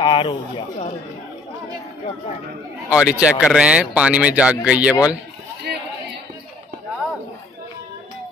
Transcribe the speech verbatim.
चार हो गया। और ये चेक कर रहे हैं, पानी में जाग गई है बॉल।